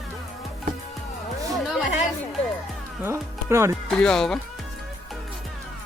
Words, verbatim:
হ্যাঁ পুরো দিবা বাবা